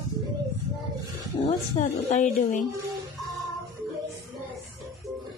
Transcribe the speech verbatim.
What's that? What are you doing?